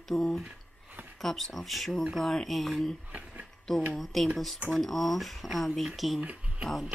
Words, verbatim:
two cups of sugar and two tablespoons of uh, baking powder.